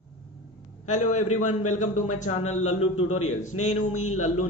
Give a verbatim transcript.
Hello everyone, welcome to my channel Lallu Tutorials. Nenu mee Lallu.